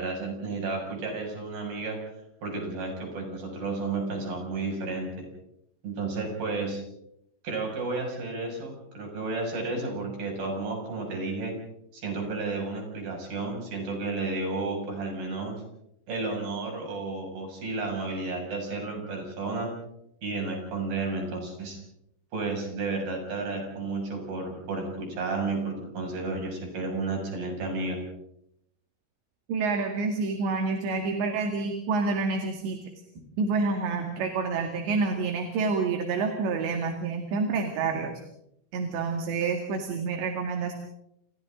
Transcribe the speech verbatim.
Gracias, necesitaba escuchar eso de una amiga porque tú sabes que pues nosotros los hombres pensamos muy diferente. Entonces, pues creo que voy a hacer eso, creo que voy a hacer eso porque de todos modos, como te dije, siento que le debo una explicación, siento que le debo pues al menos el honor o, o sí la amabilidad de hacerlo en persona y de no esconderme. Entonces, pues de verdad te agradezco mucho por, por escucharme y por tus consejos. Yo sé que eres una excelente amiga. Claro que sí, Juan, yo estoy aquí para ti cuando lo necesites. Y pues, ajá, recordarte que no tienes que huir de los problemas, tienes que enfrentarlos. Entonces, pues sí, mi recomendación